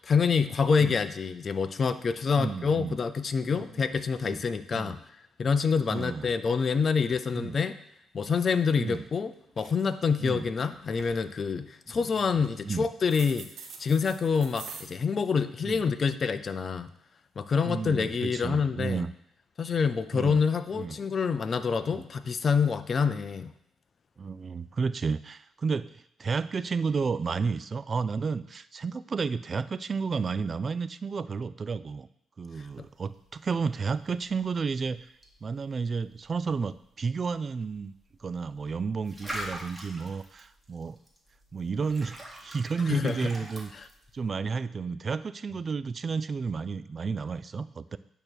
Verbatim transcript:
당연히 과거 얘기하지. 이제 뭐 중학교, 음, 초등학교, 음, 고등학교 친구, 대학교 친구 다 있으니까 이런 친구들 만날 때 음, 너는 옛날에 이랬었는데 뭐 선생님들이 음, 이랬고 막 혼났던 음, 기억이나 아니면은 그 소소한 이제 음, 추억들이 지금 생각해보면 막 이제 행복으로 힐링으로 음, 느껴질 때가 있잖아. 막 그런 것들 음, 얘기를 그치. 하는데 음, 사실 뭐 음, 결혼을 하고 음, 친구를 만나더라도 다 비슷한 것 같긴 하네. 음, 그렇지. 근데 대학교 친구도 많이 있어? 아, 나는 생각보다 이게 대학교 친구가 많이 남아있는 친구가 별로 없더라고. 그, 어떻게 보면 대학교 친구들 이제 만나면 이제 서로서로 막 비교하는 거나 뭐 연봉 비교라든지 뭐, 뭐, 뭐 이런, 이런 얘기들을 좀 많이 하기 때문에 대학교 친구들도 친한 친구들 많이, 많이 남아있어? 어때?